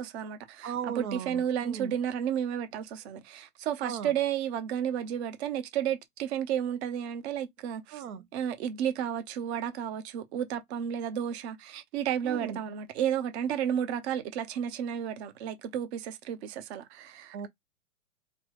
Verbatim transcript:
వస్తదనమాట. అప్పుడు టిఫిను, అవునవును. లంచు, హ్మ్. డిన్నర్ అన్నీ మేమే పెట్టాల్సొస్తది. సో, ఫస్ట్ ఆ! డే ఈ వగ్గాని బజ్జీ పెడితే నెక్స్ట్ డే టిఫిన్‌కి ఏముంటది అంటే లైక్ ఆ! ఆహ్, ఇడ్లీ కావచ్చు, వడ కావచ్చు, ఊతప్పం లేదా దోస ఈ టైప్‌లో హ్మ్. పెడతామనమాట. ఏదో ఒకటి అంటే రెండు, మూడు రకాలు ఇట్లా చిన్న చిన్నవి పెడతాం. లైక్ రెండు పీసెస్, మూడు పీసెస్ అలా. ఓహ్!